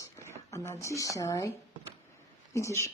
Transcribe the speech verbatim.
Она dzisiaj, widzisz,